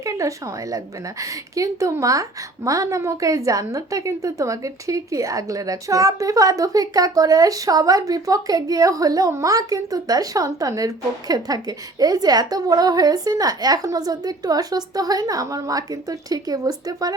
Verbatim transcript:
সেকেন্ডও সময় লাগবে না। কিন্তু মা মা নামক এই জান্নাতটা কিন্তু তোমাকে ঠিকই আগলে রাখবে। সব বিপদ উপেক্ষা করে সবার বিপক্ষে গিয়ে হলেও মা কিন্তু তার সন্তানের পক্ষে থাকে। এই যে এত বড় হয়েছি না, এখনো যদি একটু অসুস্থ হয় না, আমার মা কিন্তু ঠিকই বুঝতে পারে